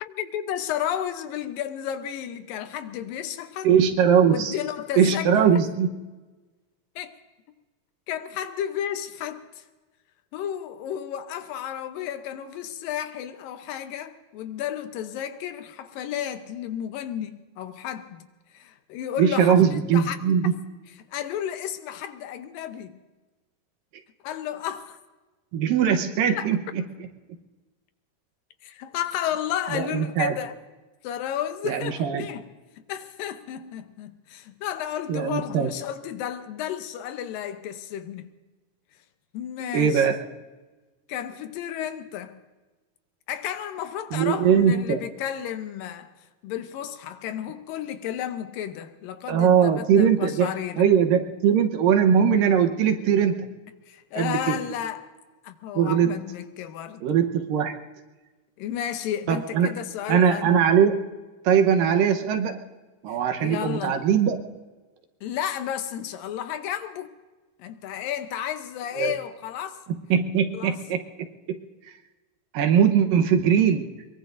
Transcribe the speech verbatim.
كده شراوز بالجنزبيل، كان حد بيشحت ايه شراوز؟ واديله ايه شراوز دي؟ كان حد بيشحت هو ووقف عربية، كانوا في الساحل أو حاجة، واداله تذاكر حفلات لمغني أو حد، ايه يقول له شراوز حفلة بالجنزبيل دي؟ قالوا له اسم حد أجنبي، قال له اه جيبوا الاسباني. آه والله لا قالوا له مش عارف، كده شراوز. لا مش عارف، أنا قلت لا مش برضه، مش عارف. قلت ده ده السؤال اللي هيكسبني. ايه ماشي. بقى؟ كان فطير انت، كانوا المفروض تعرفوا ان اللي انت بيتكلم بالفصحى كان هو كل كلامه كده، لقد اه طير انتبهنا انت ده، بقشعريرة. ايوه ده طير انت، وانا المهم ان انا قلت لك طير انت قد آه كده لا، هو احمد وغلطت، مكي برضه. غلطت في واحد. ماشي، طب انت كده انا سؤال انا انا أ- عليه. طيب انا عليا سؤال بقى، ما هو عشان نبقى يلا. متعادلين بقى. لا بس ان شاء الله هجاوبه. انت ايه، انت عايز ايه وخلاص. خلاص. هنموت منفجرين.